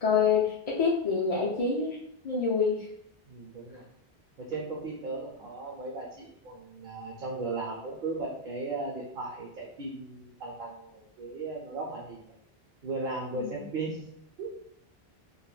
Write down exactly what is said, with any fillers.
Coi ít ít gì giải trí nó vui. Ừ, đúng rồi. Ở trên công ty tớ có mấy bà chị còn à, trong giờ làm cũng cứ bật cái à, điện thoại chạy phim tằng tằng ở dưới à, góc màn hình, vừa làm vừa xem phim.